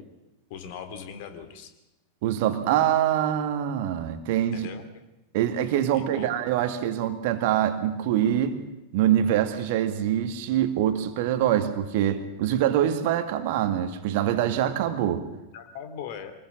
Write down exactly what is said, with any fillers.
Os Novos Vingadores. Os novos. Ah, entendi. Entendeu? Eles- É que eles vão pegar, eu acho que eles vão tentar incluir no universo que já existe outros super-heróis, porque os Vingadores vai acabar, né? Tipo, na verdade já acabou. Acabou, é.